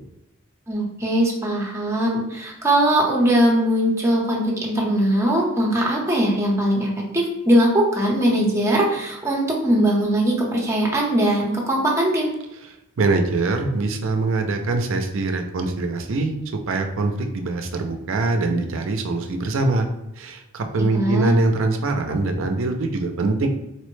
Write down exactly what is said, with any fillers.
Oke, paham. Kalau udah muncul konflik internal, langkah apa ya yang paling efektif dilakukan manajer untuk membangun lagi kepercayaan dan kekompakan tim? Manajer bisa mengadakan sesi rekonsiliasi supaya konflik dibahas terbuka dan dicari solusi bersama. Kepemimpinan Baiklah. yang transparan dan adil itu juga penting